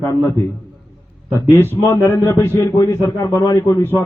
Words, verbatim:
નથી તો દેશમાં નરેન્દ્રભાઈ સિવાય કોઈની સરકાર બનવાની કોઈ વિશ્વાસ